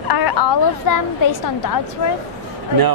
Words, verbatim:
Are all of them based on Dodsworth? No.